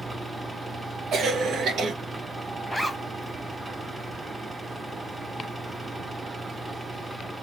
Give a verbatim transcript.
(no speech)